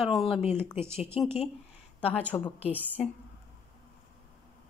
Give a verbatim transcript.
Onunla birlikte çekin ki daha çabuk geçsin.